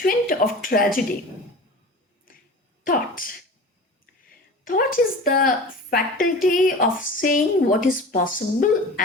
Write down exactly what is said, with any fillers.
twin of tragedy. Thought. Thought is the faculty of saying what is possible